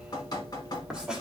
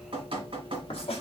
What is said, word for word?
(no speech)